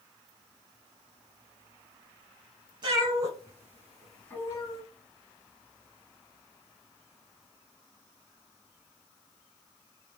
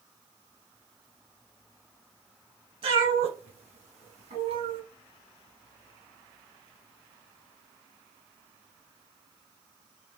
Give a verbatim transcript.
(no speech)